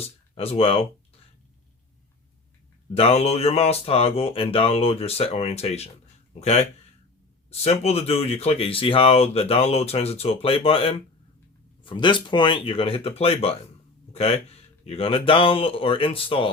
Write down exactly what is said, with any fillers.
as well. Download your mouse toggle and download your set orientation. Okay, simple to do. You click it. You see how the download turns into a play button? From this point, you're going to hit the play button. Okay, you're going to download or install